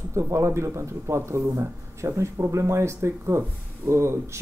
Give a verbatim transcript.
valabilă pentru toată lumea. Și atunci problema este că